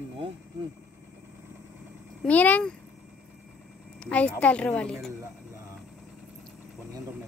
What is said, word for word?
Miren, ahí está el robalito. Poniéndome